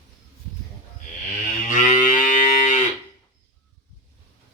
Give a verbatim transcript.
(no speech)